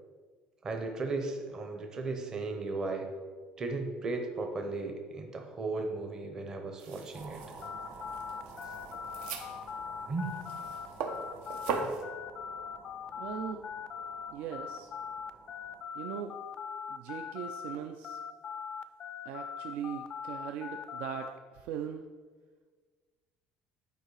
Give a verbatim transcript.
I literally, s- I'm literally saying you, I didn't breathe properly in the whole movie when I was watching it. Well, yes, you know, J K. Simmons actually carried that film